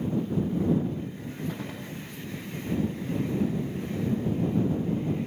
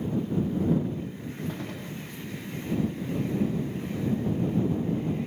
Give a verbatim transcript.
(no speech)